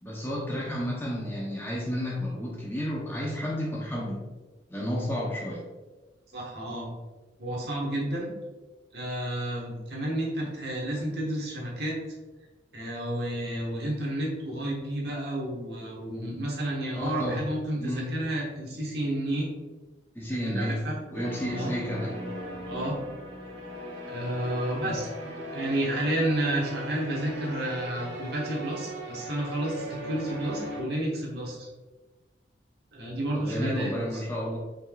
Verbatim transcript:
بس هو التراك عامة يعني عايز منك مجهود كبير وعايز حد يكون حبه، لأن هو صعب شوية. صح اه. هو صعب جدا. آه كمان ان انت بت... لازم تدرس شبكات، آه و... وانترنت واي بي بقى، و- ومثلا يعني اه اقرب حاجه طبعا. ممكن امم تذاكرها السي سي ان اي. بي سي اكيد ان اي عارفها. وام سي اس اه. اي كمان. اه. آه، بس يعني حاليا شغال بذاكر كومباتيا بلس، بس انا خلصت سكيورتي بلس ولينكس بلس. آه، دي برضو طب جميل شهادات. والله، ما شاء الله.